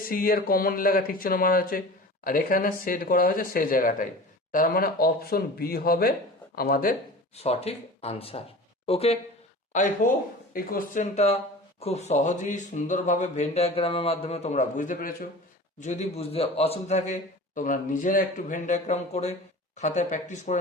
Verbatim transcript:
C এর common এলাকা ঠিক চিহ্ন মারা হচ্ছে, আর এখানে সেট করা হয়েছে সেই জায়গাটাই। তার মানে অপশন বি হবে আমাদের সঠিক আনসার। ওকে, আই হোপ এই কোশ্চেনটা খুব সহজেই সুন্দরভাবে ভেন ডায়াগ্রামের মাধ্যমে তোমরা বুঝতে পেরেছো। যদি বুঝতে অসুবিধা থাকে তোমরা নিজেরা একটু ভেন ডায়াগ্রাম করে খাতায় প্র্যাকটিস করে